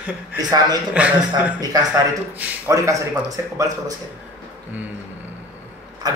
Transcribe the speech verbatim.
Di sana itu pada saat di Kastari itu, kalau di Kastari Pak Basir, kok balas Pak Basir? Hmm.